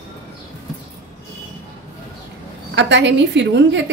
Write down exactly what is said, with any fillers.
आता हे मी फिरवून घेते.